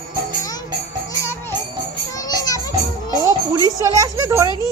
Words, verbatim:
ও police চলে আসবে ধরে নি।